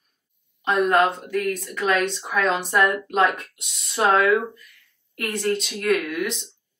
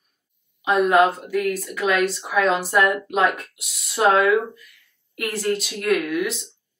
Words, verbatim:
I love these glazed crayons. They're like so easy to use.